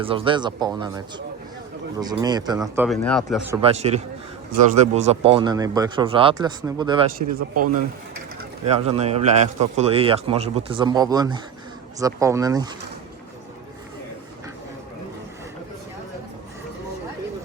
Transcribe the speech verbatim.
Завжди заповнений. Розумієте, на то він і Атлас, щоб ввечері завжди був заповнений. Бо якщо вже Атлас не буде ввечері заповнений, я вже не уявляю, хто коли і як може бути замовлений, заповнений.